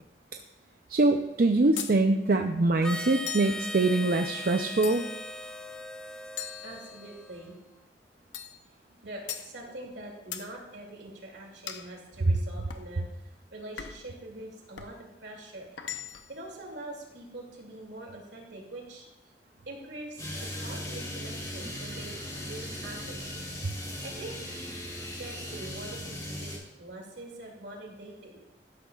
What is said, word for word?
So, do you think that mindset makes dating less stressful? Absolutely. The accepting that not every interaction has to result in a relationship removes a lot of pressure. It also allows people to be more authentic, which improves the quality of connections when they do happen. I think that's one of the biggest lessons of modern dating.